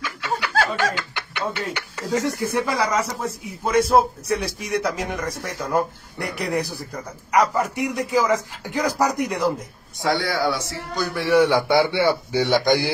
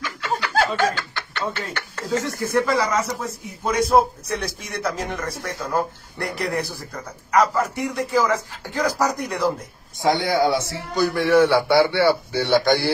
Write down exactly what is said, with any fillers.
Ok, ok. Entonces, que sepa la raza, pues, y por eso se les pide también el respeto, ¿no? De que de eso se trata. ¿A partir de qué horas? ¿A qué horas parte y de dónde? Sale a las cinco y media de la tarde de la calle